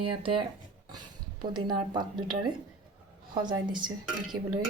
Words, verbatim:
ইয়াতে পুদিনাৰ পাত দুটাৰে সজাই দিছে দেখিবলৈ